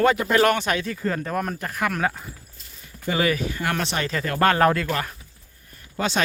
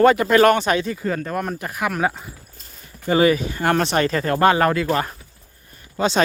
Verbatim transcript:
ว่าจะไปลองใส่ที่เขื่อนแต่ว่ามันจะค่ำแล้วก็เลยเอามาใส่แถวๆบ้านเราดีกว่าเพราะใส่